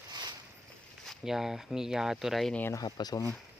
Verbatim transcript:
ยามียาตัวใดแน่นะครับผสม